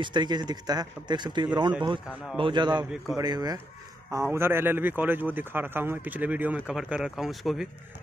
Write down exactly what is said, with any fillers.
इस तरीके से दिखता है। अब देख सकते हो ग्राउंड बहुत बहुत ज़्यादा बड़े हुए हैं। हाँ, उधर एल एल बी कॉलेज वो दिखा रखा हूँ मैं, पिछले वीडियो में कवर कर रखा हूँ उसको भी।